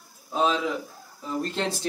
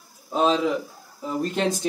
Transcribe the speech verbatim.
or uh, we can stay